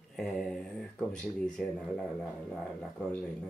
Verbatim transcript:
eh, come si dice la, la, la, la, la cosa in